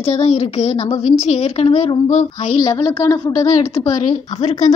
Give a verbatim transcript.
தான் இருக்கு. நம்ம வின்சி ஏற்கனவே ரொம்ப ஹை லெவலுக்கான ஃபுட்டை தான் எடுத்துப்பாரு. அவருக்கு அந்த